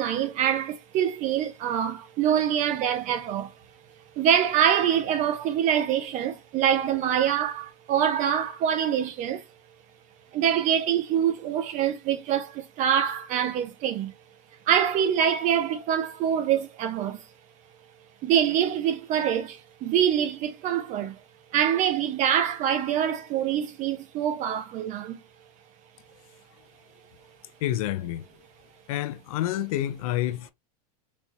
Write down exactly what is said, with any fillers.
online and still feel uh, lonelier than ever. When I read about civilizations like the Maya or the Polynesians navigating huge oceans with just stars and instinct, I feel like we have become so risk averse. They lived with courage, we live with comfort. And maybe that's why their stories feel so powerful now. Exactly. And another thing I